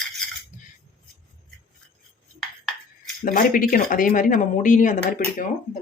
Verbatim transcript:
இந்த மாதிரி பிடிக்கணும். அதே மாதிரி நம்ம முடியிலையும் அந்த மாதிரி பிடிக்கணும்.